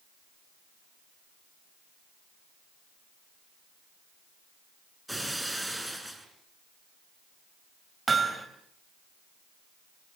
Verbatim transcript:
(no speech)